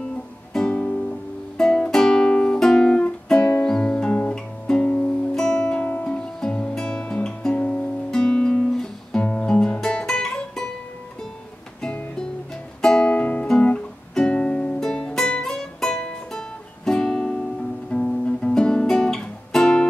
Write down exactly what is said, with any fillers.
(no speech)